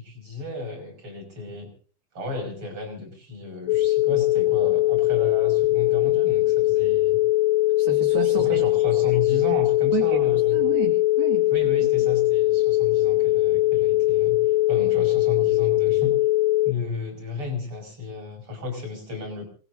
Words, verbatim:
Tu disais, heu, qu'elle était enfin ouais, elle était reine depuis, heu, je sais pas, c'était quoi? Après la Seconde Guerre mondiale, donc ça faisait Ça fait je sais soixante pas, genre soixante-dix ans, un truc comme ouais, ça, quelque chose heu? comme ça, ouais, ouais. Oui, oui, c'était ça, c'était soixante-dix ans qu'elle, heu, qu'elle a été, heu ouais, donc tu vois, soixante-dix ans de de de règne, c'est assez, heu enfin, je crois que c'est c'était même le